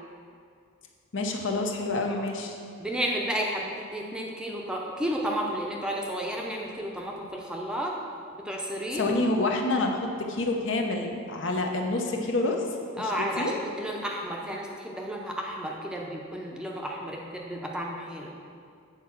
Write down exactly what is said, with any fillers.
ماشي خلاص حلو قوي ماشي. بنعمل بقى يا حبيبتي اتنين كيلو ط... كيلو طماطم، لان انتوا عيله صغيره بنعمل كيلو طماطم في الخلاط بتعصريه. ثواني، هو احنا هنحط كيلو كامل على النص كيلو رز؟ اه عشان لون احمر، في ناس بتحبها لونها احمر كده، بيكون لونه احمر كده بيبقى طعمه حلو.